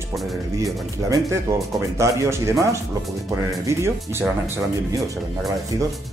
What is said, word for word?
poner en el vídeo tranquilamente, todos los comentarios y demás, lo podéis poner en el vídeo y serán, serán bienvenidos, serán agradecidos